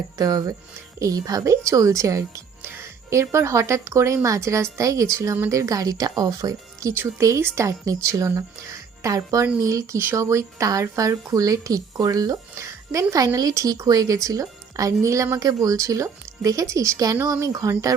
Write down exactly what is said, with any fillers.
রাখতে হবে, এইভাবেই চলছে আর কি। এরপর হঠাৎ করেই মাঝ রাস্তায় গেছিলো আমাদের গাড়িটা অফ হয়ে, কিছুতেই স্টার্ট নিচ্ছিল না। তারপর নীল কী সব ওই তার ফার খুলে ঠিক করলো, দেন ফাইনালি ঠিক হয়ে গেছিলো। আর নীল আমাকে বলছিল, দেখেছিস কেন আমি ঘন্টার